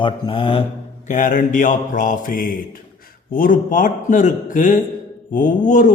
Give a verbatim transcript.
Partner guarantee of profit. ஒரு பார்ட்னருக்கு ஒவ்வொரு